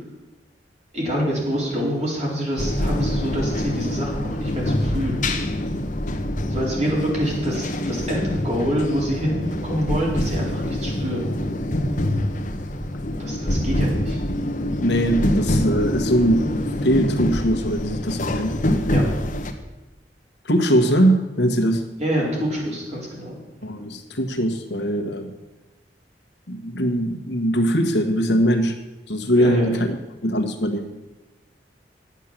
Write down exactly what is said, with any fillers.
egal ob jetzt bewusst oder unbewusst, haben sie, das, haben sie so das Ziel, diese Sachen auch nicht mehr zu fühlen. So als wäre wirklich das, das Endgoal, wo sie hinkommen wollen, dass sie einfach nichts spüren. Das, das geht ja nicht. Nee, das äh, ist so ein P-Trugschluss, oder wie sich das so nennt. Ja. Trugschluss, ne? Nennt sie das? Ja, ja, Trugschluss, ganz genau. Ja, das ist Trugschluss, weil äh, du, du fühlst ja, du bist ja ein Mensch. Sonst würde ja, ja kein mit alles überleben.